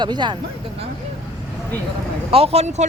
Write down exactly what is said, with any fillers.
พี่ชันเอาคนคน